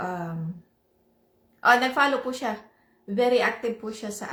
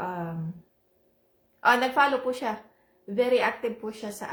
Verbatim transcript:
um, oh, nag-follow po siya. Very active po siya sa